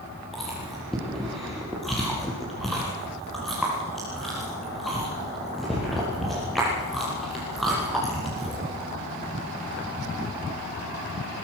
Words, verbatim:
(no speech)